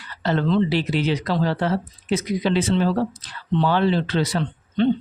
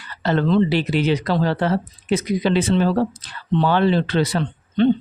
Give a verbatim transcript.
Albumin decreases, कम हो जाता है। किसकी कंडीशन में होगा? माल न्यूट्रिशन